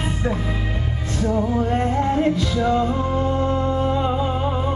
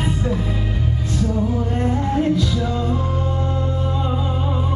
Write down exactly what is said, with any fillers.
So let it show.